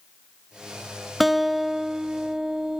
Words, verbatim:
(no speech)